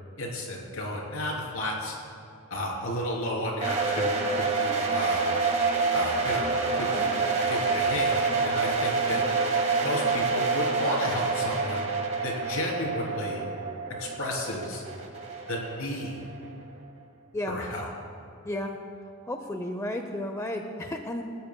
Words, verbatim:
instant going, nah, the flat's uh, a little low on the altitude. Uh, uh, you know, give it a hand. And I think that most people would want to help someone that genuinely expresses the need yeah. for help. Yeah, hopefully, right? You're right. and